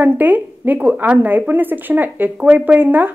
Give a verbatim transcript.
అంటే నీకు ఆ నైపుణ్య శిక్షణ ఎక్కువైపోయిందా?